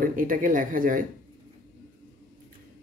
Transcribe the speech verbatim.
এটাকে লেখা যায়